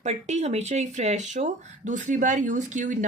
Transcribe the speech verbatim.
पट्टी हमेशा ही फ्रेश हो, दूसरी बार यूज़ की हुई